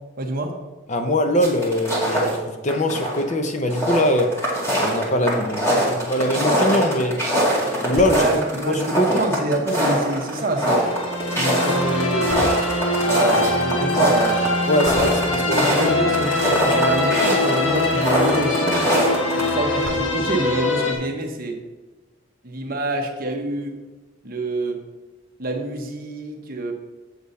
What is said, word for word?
Ouais, dis-moi. Ah, moi, LOL, euh, je trouve tellement surcoté aussi. Mais du coup, là, euh, on n'a pas la même, on n'a pas la même opinion. Mais LOL, je trouve trop surcoté. Non, c'est après, c'est c'est ça. C'est ouais, c'est vrai que c'est parce c'est cliché, mais moi, ce que j'ai aimé, c'est l'image qu'il y a eu, le, la musique. euh,